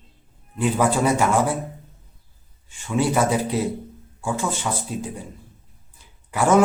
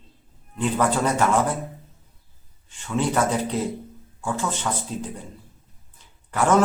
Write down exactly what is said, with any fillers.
নির্বাচনে দাঁড়াবেন, শনি তাদেরকে কঠোর শাস্তি দেবেন। কারণ